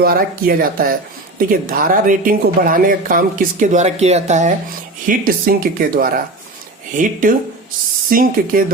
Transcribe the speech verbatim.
द्वारा किया जाता है। देखिए, धारा रेटिंग को बढ़ाने का काम किसके द्वारा किया जाता है? हीट सिंक के द्वारा। हीट सिंक के